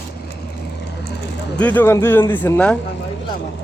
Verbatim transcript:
দুই দোকান দুইজন দিচ্ছেন না?